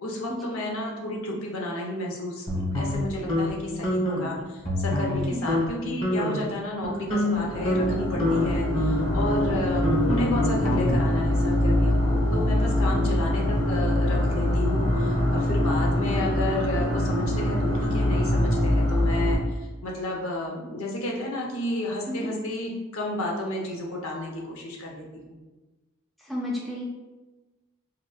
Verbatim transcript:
उस वक़्त तो मैं ना थोड़ी चुप्पी बनाना ही महसूस उम, ऐसे मुझे लगता है कि सही होगा सहकर्मी के साथ, क्योंकि क्या हो जाता है ना, नौकरी का सवाल है, रखनी पड़ती है और अ, उन्हें कौन-सा घर लेकर आना है सहकर्मियों को, तो मैं बस काम चलाने तक अ, रख लेती हूँ और फिर बाद में अगर अ, वो समझते हैं तो ठीक है, नहीं समझते हैं तो मैं मतलब अ, जैसे कहते हैं ना कि हँसते-हँसते ही कम बातों में चीज़ों को टालने की कोशिश कर लेती हूँ। समझ गई।